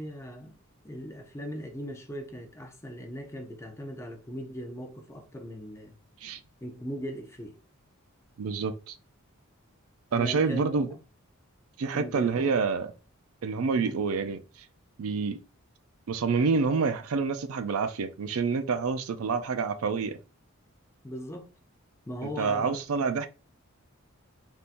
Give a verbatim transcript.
هي الافلام القديمه شويه كانت احسن لانها كانت بتعتمد على كوميديا الموقف اكتر من من كوميديا الافيه. بالظبط. انا شايف فكان برضو في كان حتة اللي هي بيحاول. ان هم بيبقوا يعني بي مصممين ان هم يخلوا الناس تضحك بالعافية، مش ان انت عاوز تطلع بحاجة عفوية، بالظبط. ما انت هو عاوز تطلع ضحك